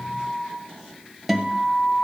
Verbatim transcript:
(no speech)